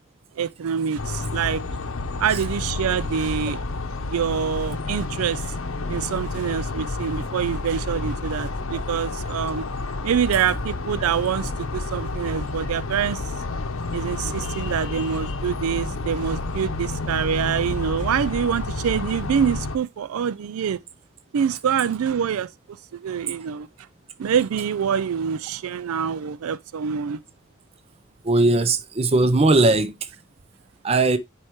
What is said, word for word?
economics? Like, how did you share the your interest in something else with him before you ventured into that? Because um, maybe there are people that wants to do something else, but their parents is insisting that they must do this, they must build this career. You know, why do you want to change? You've been in school for all the years. Please go and do what you're supposed to do. You know, maybe what you share now will help someone. Oh yes, it was more like I